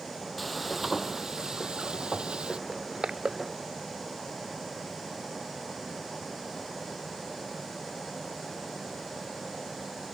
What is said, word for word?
(no speech)